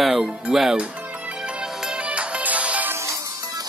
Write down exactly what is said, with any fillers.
Wow, wow.